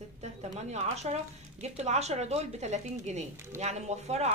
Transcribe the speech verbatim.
ستة تمانية عشرة، جبت العشرة دول بتلاتين جنيه، يعني موفرة